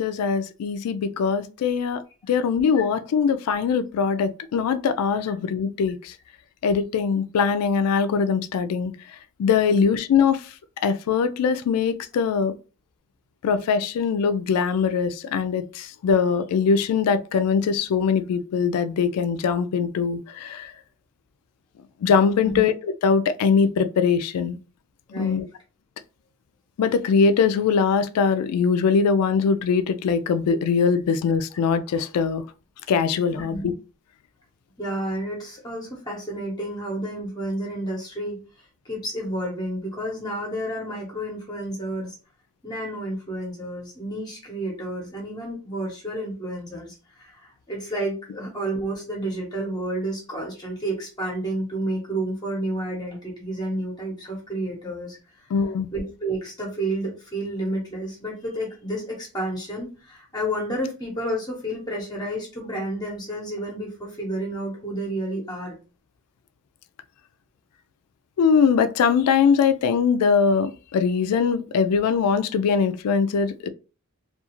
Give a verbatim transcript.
This as easy because they are they are only watching the final product, not the hours of retakes, editing, planning, and algorithm studying. The illusion of effortless makes the profession look glamorous, and it's the illusion that convinces so many people that they can jump into jump into it without any preparation. Mm, Right. but the creators who last are usually the ones who treat it like a bu- real business, not just a casual hobby. Yeah, and it's also fascinating how the influencer industry keeps evolving because now there are micro influencers, nano influencers, niche creators, and even virtual influencers. It's like uh, almost the digital world is constantly expanding to make room for new identities and new types of creators, Mm. which makes the field feel limitless. But with ex- this expansion, I wonder if people also feel pressurized to brand themselves even before figuring out who they really are. Hmm, but sometimes I think the reason everyone wants to be an influencer